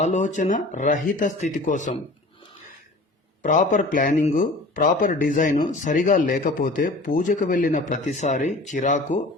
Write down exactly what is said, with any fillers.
ఆలోచన రహిత స్థితి కోసం ప్రాపర్ ప్లానింగ్, ప్రాపర్ డిజైన్ సరిగా లేకపోతే పూజకు వెళ్ళిన ప్రతిసారి చిరాకు,